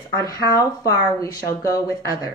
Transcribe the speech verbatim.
on how far we shall go with others.